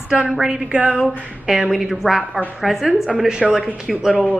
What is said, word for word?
done and ready to go, and we need to wrap our presents. I'm gonna show like a cute little